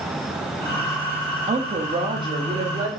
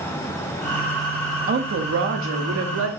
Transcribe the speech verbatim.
Uncle Roger would have let